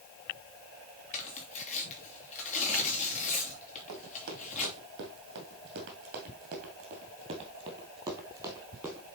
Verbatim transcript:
(no speech)